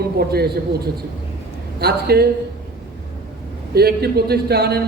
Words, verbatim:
পর্যায়ে এসে পৌঁছেছে। আজকে এই একটি প্রতিষ্ঠানের